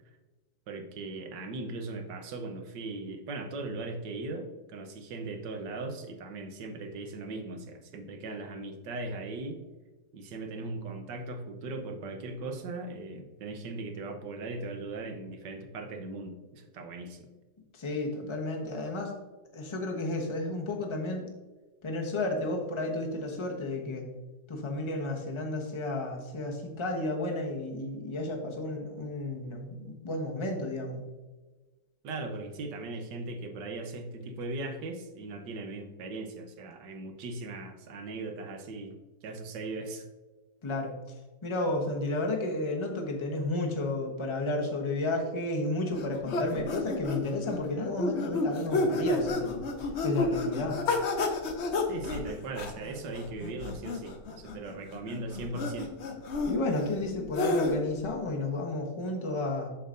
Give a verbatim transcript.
Porque a mí incluso me pasó cuando fui, bueno, a todos los lugares que he ido, conocí gente de todos lados y también siempre te dicen lo mismo, o sea, siempre quedan las amistades ahí y siempre tenés un contacto futuro por cualquier cosa, eh, tenés gente que te va a apoyar y te va a ayudar en diferentes partes del mundo, eso está buenísimo. Sí, totalmente. Además, yo creo que es eso, es un poco también tener suerte. Vos por ahí tuviste la suerte de que tu familia en Nueva Zelanda sea, sea así cálida, buena y, y haya pasado un, un buen momento, digamos. Claro, porque sí, también hay gente que por ahí hace este tipo de viajes y no tiene la misma experiencia, o sea, hay muchísimas anécdotas así que ha sucedido eso. Claro. Mira vos, Santi, la verdad que noto que tenés mucho para hablar sobre viajes y mucho para contarme cosas que me interesan porque en algún momento también también me gustaría hacer. Es la realidad. Sí, sí, tal cual, o sea, eso hay que vivirlo sí o sí, eso te lo recomiendo al cien por ciento. Y bueno, ¿quién dice por ahí lo organizamos y nos vamos juntos a